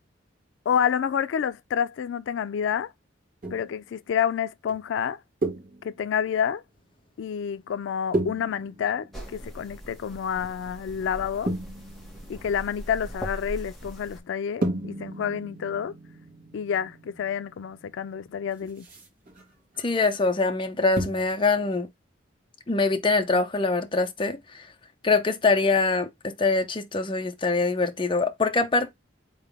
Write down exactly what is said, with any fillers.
O a lo mejor que los trastes no tengan vida, pero que existiera una esponja que tenga vida y como una manita que se conecte como al lavabo y que la manita los agarre y la esponja los talle y se enjuaguen y todo y ya, que se vayan como secando, estaría deli. Sí, eso, o sea, mientras me hagan, me eviten el trabajo de lavar traste, creo que estaría, estaría chistoso y estaría divertido. Porque aparte,